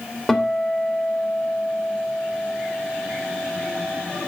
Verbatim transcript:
(no speech)